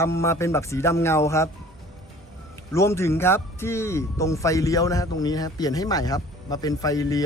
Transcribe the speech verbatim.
ทำมาเป็นแบบสีดำเงาครับรวมถึงครับที่ตรงไฟเลี้ยวนะฮะตรงนี้ฮะเปลี่ยนให้ใหม่ครับมาเป็นไฟเลี้ยว